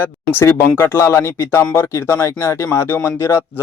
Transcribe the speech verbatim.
श्री बंकटलाल आणि पितांबर कीर्तन ऐकण्यासाठी महादेव मंदिरात